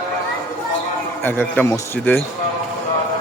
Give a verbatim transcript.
এক একটা মসজিদে